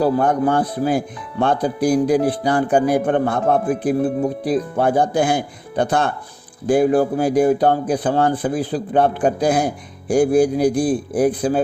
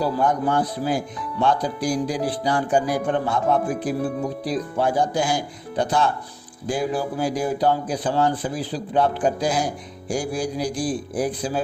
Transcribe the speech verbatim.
तो माघ मास में मात्र तीन दिन स्नान करने पर महापापी की मुक्ति पा जाते हैं तथा देवलोक में देवताओं के समान सभी सुख प्राप्त करते हैं। हे वेद निधि, एक समय